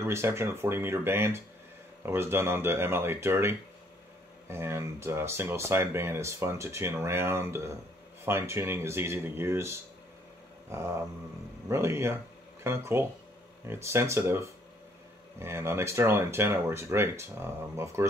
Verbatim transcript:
reception of the forty meter band was done on the M L eight thirty, and uh, single sideband is fun to tune around. Uh, fine tuning is easy to use. Um, really uh, kind of cool. It's sensitive, and on external antenna works great. Um, of course,